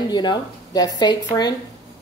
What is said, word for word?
you know, that fake friend.